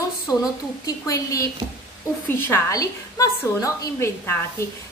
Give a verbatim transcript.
non sono tutti quelli ufficiali, ma sono inventati.